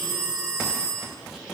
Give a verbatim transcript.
(no speech)